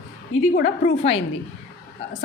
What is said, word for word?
ఇది కూడా ప్రూఫ్ అయింది.